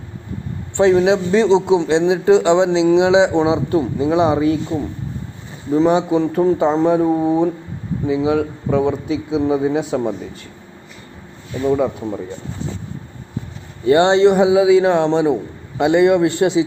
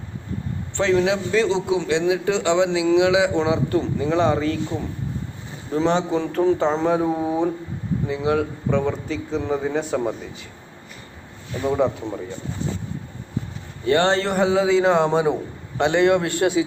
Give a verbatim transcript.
ഫയുനബ്ബിഉക്കും എന്നിട്ട് അവൻ നിങ്ങളെ ഉണർത്തും, നിങ്ങളെ അറിയിക്കും. ബിമാ കുൻതും തഅമലൂൻ നിങ്ങൾ പ്രവർത്തിക്കുന്നതിനെ സംബന്ധിച്ച്. എന്നുകൂടെ അർത്ഥം പറയാം. യാ അയ്യുഹല്ലദീന ആമനൂ അല്ലയോ വിശ്വസി